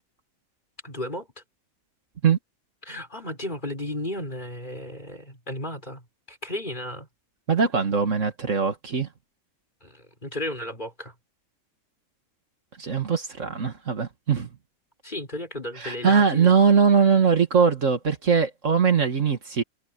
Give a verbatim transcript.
Due Mot? Mh. Oh, ma Dio, ma quella di Neon è animata. Che carina. Ma da quando Omen ha tre occhi? Mm, In teoria uno nella bocca. Cioè, è un po' strana, vabbè. Sì, in teoria credo che lei Ah, lati. no, no, no, no, no, ricordo, perché Omen agli inizi